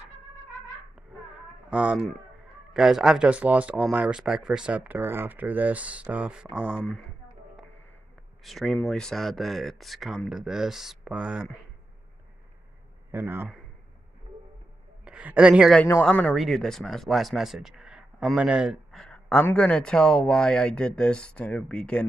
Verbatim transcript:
Um, guys, I've just lost all my respect for Scepter after this stuff. Um, extremely sad that it's come to this, but, you know. And then here, guys, you know what? I'm gonna redo this mes last message. I'm gonna, I'm gonna tell why I did this to begin.